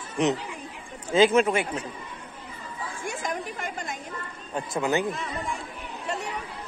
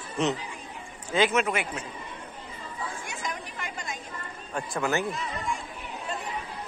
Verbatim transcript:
एक मिनट रुको, एक मिनट। ये सेवेंटी फाइव बनाएंगे ना? अच्छा बनाएंगे।